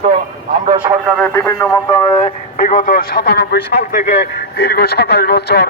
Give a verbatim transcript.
আমরা সরকারের বিভিন্ন মন্ত্রণালয়ে বিগত সাতানব্বই সাল থেকে দীর্ঘ সাতাশ বছর